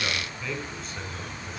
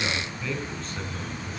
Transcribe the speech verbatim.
Right?